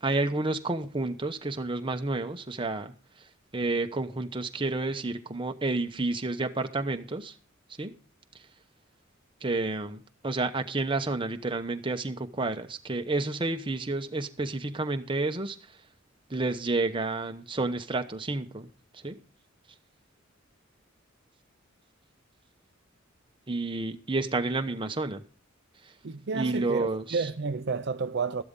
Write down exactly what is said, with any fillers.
Hay algunos conjuntos que son los más nuevos, o sea, eh, conjuntos quiero decir como edificios de apartamentos, ¿sí? Que, o sea, aquí en la zona, literalmente a cinco cuadras, que esos edificios, específicamente esos, les llegan, son estrato cinco, ¿sí? Y, y están en la misma zona. ¿Y quién Y hace que, qué los, define que sea estrato cuatro?